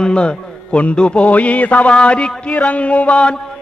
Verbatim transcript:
കൊണ്ടുപോയി സവാരിക്കിറങ്ങുവാൻ